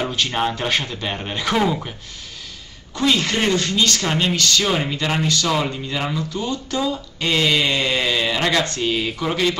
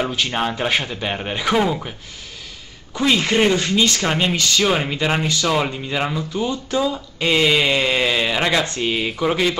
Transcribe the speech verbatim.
allucinante, lasciate perdere. Comunque, qui credo finisca la mia missione, mi daranno i soldi, mi daranno tutto e ragazzi, quello che vi posso